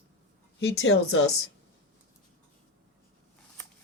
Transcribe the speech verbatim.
He tells us,